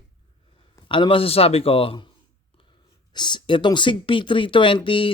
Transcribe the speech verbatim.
Ano masasabi ko? Itong Sig P three twenty